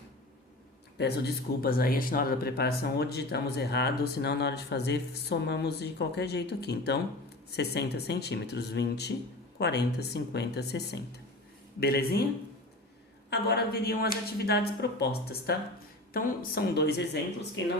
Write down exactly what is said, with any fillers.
Peço desculpas aí, acho que na hora da preparação ou digitamos errado, ou senão na hora de fazer somamos de qualquer jeito aqui. Então, sessenta centímetros, vinte, quarenta, cinquenta, sessenta. Belezinha? Agora viriam as atividades propostas, tá? Então, são dois exemplos, quem não